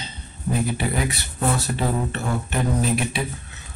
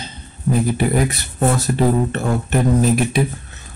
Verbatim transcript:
negative x, positive root of ten negative